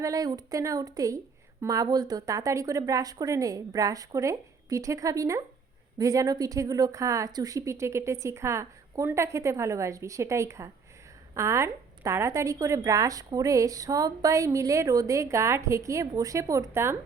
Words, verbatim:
বেলায় উঠতে না উঠতেই মা বলতো তাড়াতাড়ি করে ব্রাশ করে নে, ব্রাশ করে পিঠে খাবি না, ভেজানো পিঠেগুলো খা, চুষি পিঠে কেটেছি খা, কোনটা খেতে ভালোবাসবি সেটাই খা। আর তাড়াতাড়ি করে ব্রাশ করে সবাই মিলে রোদে গা ঠেকিয়ে বসে পড়তাম